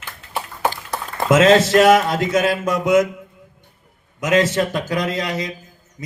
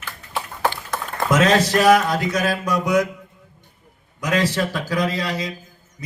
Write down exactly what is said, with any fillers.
बऱ्याचशा अधिकाऱ्यांबाबत बऱ्याचशा तक्रारी आहेत.